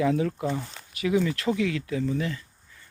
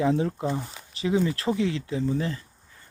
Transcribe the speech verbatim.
않을까. 지금이 초기이기 때문에